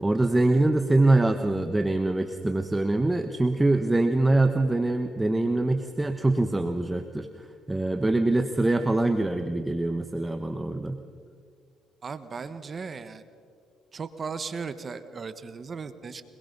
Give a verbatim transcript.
Orada zenginin de senin hayatını deneyimlemek istemesi önemli. Çünkü zenginin hayatını deneyim- deneyimlemek isteyen çok insan olacaktır. Ee, böyle millet sıraya falan girer gibi geliyor mesela bana orada. Abi bence yani çok fazla şey öğretir, öğretirdi bize. Biz ne